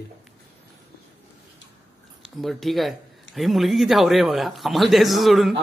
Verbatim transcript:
बरं ठीक आहे. ही मुलगी किती हावरे आहे बघा, आम्हाला द्यायचं सोडून.